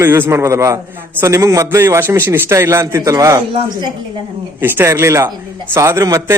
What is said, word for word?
Use ಮಾಡ್ಬೋದಲ್ವಾ? So ನಿಮಗ್ ಮೊದ್ಲು ಈ ವಾಷಿಂಗ್ ಮಿಷಿನ್ ಇಷ್ಟ ಇಲ್ಲ ಅಂತಿತ್ತಲ್ವಾ? ಇಷ್ಟ ಇರ್ಲಿಲ್ಲ. ಸೊ ಆದ್ರೂ ಮತ್ತೆ